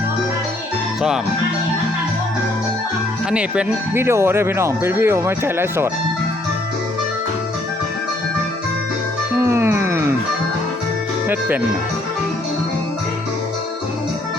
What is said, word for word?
ซ้อมอันนี้เป็นวิดีโอด้วยพี่น้องเป็นวิดีโอไม่ใช่ไลฟ์สดอืมเฮ็ดเป็น